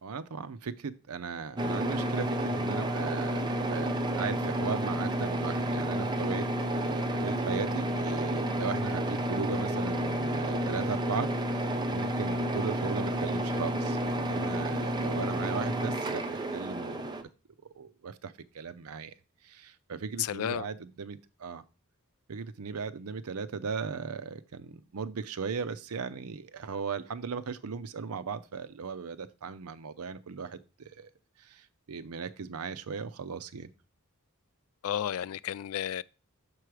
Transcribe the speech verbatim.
هو أنا طبعًا فكرة أنا ما عنديش مشكلة فكرة إن أنا أبقى قاعد في حوار مع أكتر من واحد، يعني أنا في طبيعة طبيعة حياتي لو إحنا قاعدين خروجة مثلًا تلاتة، أربعة ممكن طول الخروجة ما اتكلمش خالص، آآ لو أنا معايا واحد بس باتكلم بت وافتح في الكلام معاه يعني، ففكرة إن يبقى سلام! قاعد قدامي ت آه، فكرة إن يبقى قاعد قدامي تلاتة ده كان مُربِك شوية، بس يعني هو الحمد لله ما كانوش كلّهم بيسألوا مع بعض، فاللي هو بدأت أتعامل مع الموضوع يعني كل واحد ب مركّز معايا شوية وخلاص يعني. آه، يعني كان